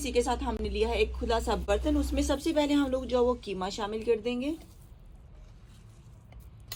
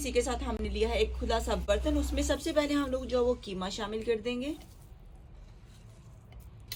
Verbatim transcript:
इसी के साथ हमने लिया है एक खुला सा बर्तन, उसमें सबसे पहले हम लोग जो वो कीमा शामिल कर देंगे।